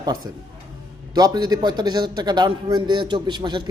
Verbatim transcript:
Percent. তো আপনি যদি পঁয়তাল্লিশ হাজার টাকা ডাউন পেমেন্ট দিয়ে চব্বিশ মাসের